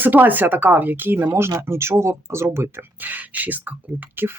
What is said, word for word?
ситуація така, в якій не можна нічого зробити. Шістка кубків.